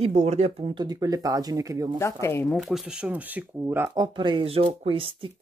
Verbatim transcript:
i bordi appunto di quelle pagine che vi ho mostrato. Da Temu, questo sono sicura, ho preso questi